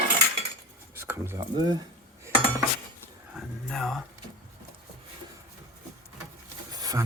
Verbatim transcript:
This comes out there. And now